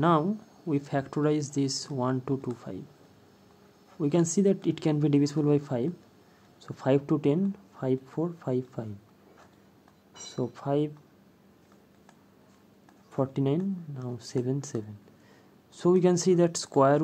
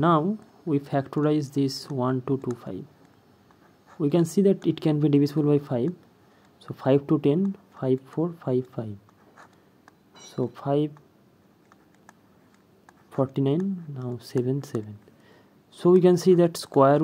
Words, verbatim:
Now we factorize this one two two five. We can see that it can be divisible by five. So five to ten, five four five five. So five forty-nine, now seven seven. So we can see that square